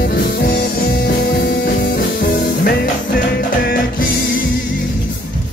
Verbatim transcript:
(no speech)